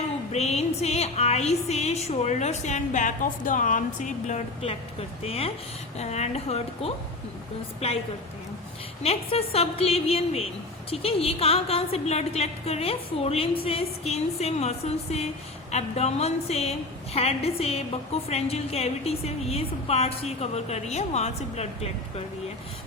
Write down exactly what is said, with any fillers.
वो ब्रेन से, आई से, shoulders and back of the arm से ब्लड कलेक्ट करते हैं एंड हार्ट को सप्लाई करते हैं। नेक्स्ट है सबक्लेवियन वेन, ठीक है, ये कहाँ कहाँ से ब्लड कलेक्ट कर रहे हैं, फोरलिम्ब से, स्किन से, मसल से, एब्डोमेन से, हेड से, बक्कोफ्रेंजियल कैविटी से, ये सब पार्ट्स ये कवर कर रही है, वहाँ से ब्लड कलेक्ट कर रही है।